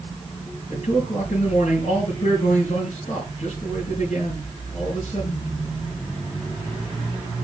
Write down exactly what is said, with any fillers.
At two o'clock in the morning, all the queer goings-on stopped, just the way they began, all of a sudden.